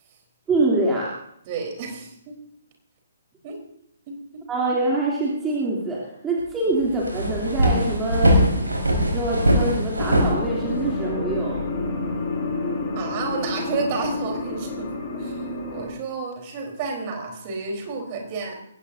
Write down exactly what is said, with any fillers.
镜子呀？对。哦，原来是镜子。那镜子怎么能在什么做做什么打扫卫生的时候用？啊，我哪是打扫卫生？我说我是在哪随处可见。